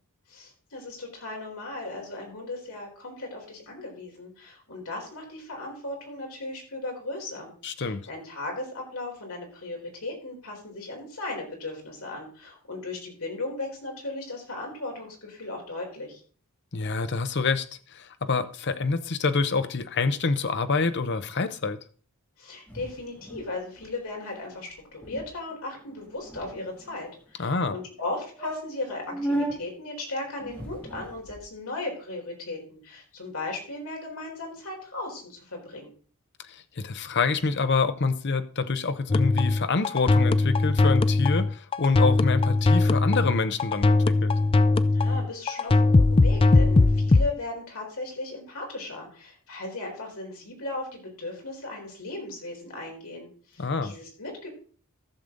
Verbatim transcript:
Das ist total normal. Also ein Hund ist ja komplett auf dich angewiesen. Und das macht die Verantwortung natürlich spürbar größer. Stimmt. Dein Tagesablauf und deine Prioritäten passen sich an seine Bedürfnisse an. Und durch die Bindung wächst natürlich das Verantwortungsgefühl auch deutlich. Ja, da hast du recht. Aber verändert sich dadurch auch die Einstellung zur Arbeit oder Freizeit? Definitiv. Also viele werden halt einfach strukturierter und achten bewusster auf ihre Zeit. Ah, Und oft passen sie ihre Aktivitäten jetzt stärker an den Hund an und setzen neue Prioritäten. Zum Beispiel mehr gemeinsam Zeit draußen zu verbringen. ja, da frage ich mich aber, ob man ja dadurch auch jetzt irgendwie Verantwortung entwickelt für ein Tier und auch mehr Empathie für andere Menschen dann entwickelt. Ja, da bist du schon auf einem guten Weg, denn viele werden tatsächlich empathischer, weil sie einfach sensibler auf die Bedürfnisse eines Lebenswesens eingehen. Ah. Dieses Mitgefühl